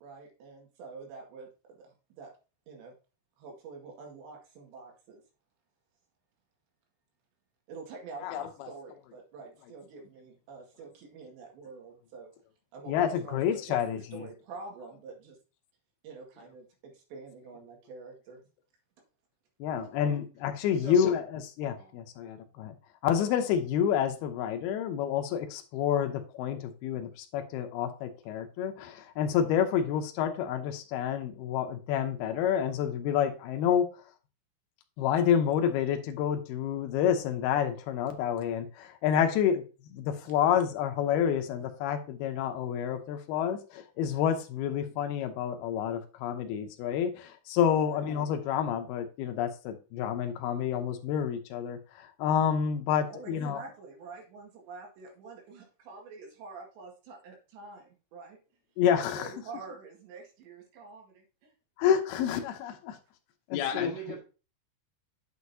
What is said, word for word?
right? And so that would, that, you know, hopefully will unlock some boxes. It'll take me out of my story, but right, still give me, uh, still keep me in that world. So I'm yeah, it's a great strategy. Problem, but just, you know, kind of expanding on my character. Yeah, and actually you as, yeah, yeah, sorry, Adam, go ahead. I was just going to say you as the writer will also explore the point of view and the perspective of that character. And so therefore you'll start to understand what them better. And so to be like, I know why they're motivated to go do this and that and turn out that way. And, and actually the flaws are hilarious, and the fact that they're not aware of their flaws is what's really funny about a lot of comedies, right? So, I mean, also drama, but, you know, that's the drama and comedy almost mirror each other. Um, but, oh, you know... Exactly, right? One's a laugh, the one, comedy is horror plus t- time, right? Yeah. Horror is next year's comedy. Yeah, I think it,